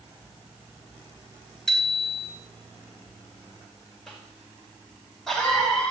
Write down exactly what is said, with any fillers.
(no speech)